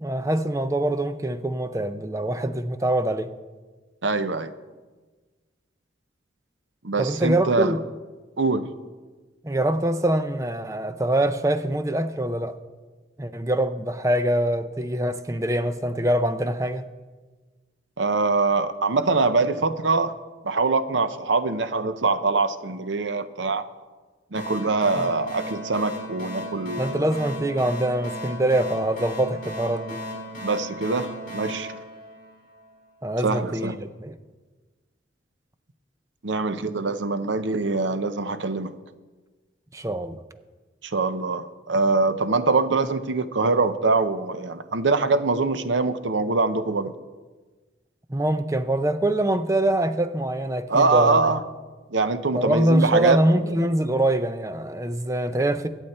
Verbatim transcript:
أنا حاسس الموضوع برضه ممكن يكون متعب لو واحد مش متعود عليه. ايوه ايوه. طب انت بس انت جربت ال... قول. جربت مثلا آه، تغير شوية في مود الأكل ولا لأ؟ يعني تجرب حاجة تيجي هنا اسكندرية مثلا تجرب عندنا حاجة. آه عامة انا بقالي فترة بحاول اقنع صحابي ان احنا نطلع طلعة اسكندرية بتاع، ناكل بقى اكلة سمك وناكل. ما انت لازم تيجي عندنا من اسكندرية فهظبطك في الحوارات دي. بس كده ماشي. لازم سهل سهل. تيجي. نعمل كده، لازم اما اجي آه، لازم هكلمك. إن شاء الله. ان شاء الله. آه طب ما انت برضه لازم تيجي القاهرة وبتاع و... يعني عندنا حاجات ما اظنش ان هي ممكن تبقى موجودة عندكم برضه. ممكن برضه كل منطقة لها أكلات معينة اه أكيد. اه اه اه، يعني انتوا طالما ده متميزين ان شاء الله انا بحاجات. ممكن انزل قريب يعني. إذا تقريبا في